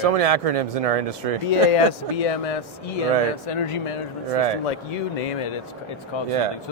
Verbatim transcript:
So many acronyms in our industry. B A S, B M S, E M S, right. Energy Management System, right. like you name it, it's it's called yeah. something. So